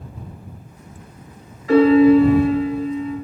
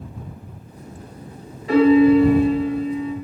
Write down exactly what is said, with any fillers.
(no speech)